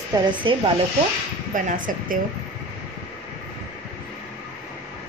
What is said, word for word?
इस तरह से बालों को बना सकते हो।